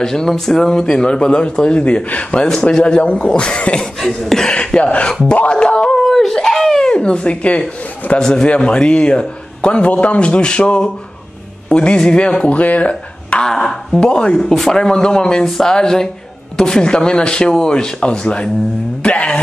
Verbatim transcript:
A gente não precisa muito ir, nós podemos dar uns três dias. Mas isso foi já já um... yeah. Boda hoje! É! Não sei o quê. Estás a ver a Maria. Quando voltamos do show, o Dizzy vem a correr. Ah, boy! O Farai mandou uma mensagem. Teu filho também nasceu hoje. I was like, damn!